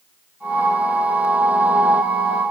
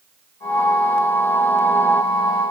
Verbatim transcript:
(no speech)